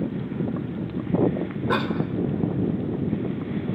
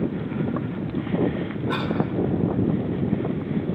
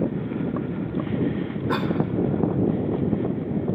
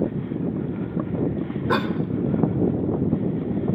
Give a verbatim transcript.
(no speech)